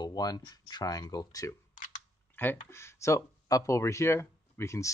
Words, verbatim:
one, triangle two. Okay, so up over here, we can